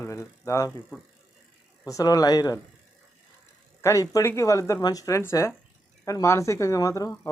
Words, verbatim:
దాదాపు ఇప్పుడు ముసలి వాళ్ళు అయ్యారు. కానీ ఇప్పటికీ వాళ్ళిద్దరు మంచి ఫ్రెండ్సే, కానీ మానసికంగా మాత్రం